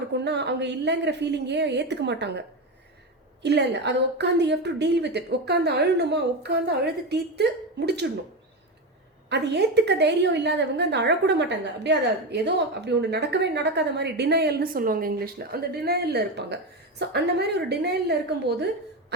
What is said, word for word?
இருக்கும்னா அவங்க இல்லைங்கிற ஃபீலிங்கே ஏற்றுக்க மாட்டாங்க. இல்லை இல்லை அதை உட்காந்து you have to deal with it. உட்காந்து அழுணுமா, உட்காந்து அழுது தீர்த்து முடிச்சிடணும். அது ஏற்றுக்க தைரியம் இல்லாதவங்க அந்த அழக்கூட மாட்டாங்க. அப்படியே அதை ஏதோ அப்படி ஒன்று நடக்கவே நடக்காத மாதிரி டினையல்னு சொல்லுவாங்க இங்கிலீஷில், அந்த டினையலில் இருப்பாங்க. ஸோ அந்த மாதிரி ஒரு டினையலில் இருக்கும்போது